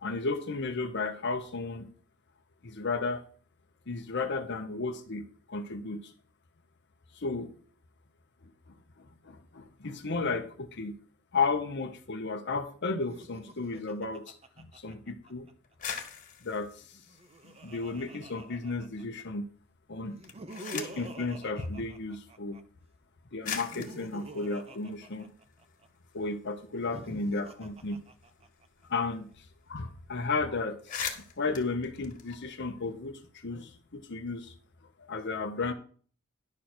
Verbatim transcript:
and is often measured by how someone is rather is rather than what they contribute. So it's more like, okay, how much followers. I've heard of some stories about some people that they were making some business decision on which influencer should they use for their marketing and for their promotion for a particular thing in their company. And I heard that while they were making the decision of who to choose, who to use as their brand